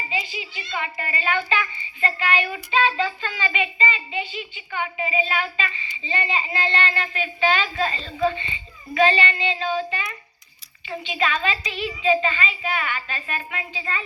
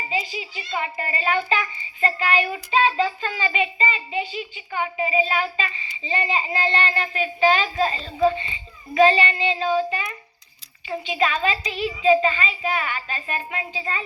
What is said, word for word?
देशीची quarter लावता, सकाळी उठता दोस्तांना भेटता, देशीची कॉटर लावता, नल्यानं फिरता गल्याने लावता. तुमची गावात इज्जत आहे का? आता सरपंच झाले.